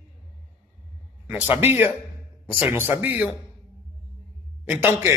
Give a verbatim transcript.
Não sabia. Vocês não sabiam. Então o quê?